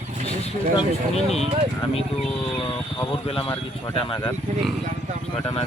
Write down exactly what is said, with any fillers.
বিশেষ করে আমি শুনিনি, আমি তো খবর পেলাম আর কি ছটা নাগাদ ছটা নাগাদ